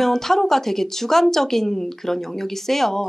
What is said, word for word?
타로가 되게 주관적인 그런 영역이 세요.